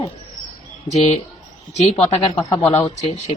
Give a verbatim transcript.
যে যেই পতাকার কথা বলা হচ্ছে সেই